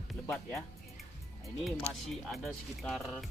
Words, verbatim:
lebat ya. Nah, ini masih ada sekitar